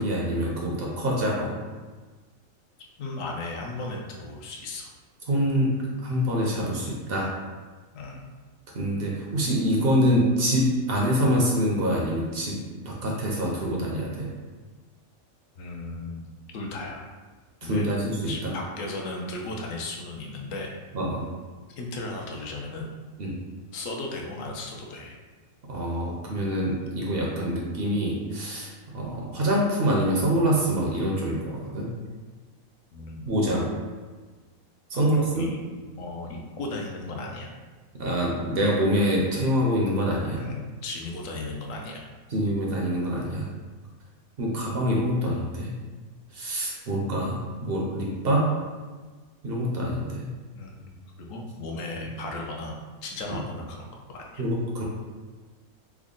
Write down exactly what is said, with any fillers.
이 아니면 그것보다 커 작아? 손 안에 한 번에 들어올 수 있어. 손 한 번에 잡을 수 있다. 응. 근데 혹시 이거는 집 안에서만 쓰는 거야? 아니면 집 바깥에서 들고 다녀야 돼? 음, 둘 다야. 둘 다 쓸 수 집 있다. 밖에서는 들고 다닐 수는 있는데, 어, 힌트를 하나 더 주자면은, 음. 써도 되고 안 써도 돼. 어, 그러면은 이거 약간 느낌이 어, 화장품 아니면 선글라스 막 이런 쪽일 것 같거든? 음, 모자, 선글라스? 이, 어, 입고 다니는 건 아니야. 아, 내가 몸에 착용하고 있는 건 아니야. 음, 지니고 다니는 건 아니야. 지니고 다니는 건 아니야. 뭐 가방 이런 것도 아닌데. 뭘까? 뭐 립밤? 이런 것도 아닌데. 음, 그리고 몸에 바르거나 음, 치장하거나 그런 것도 아니야. 그리고 그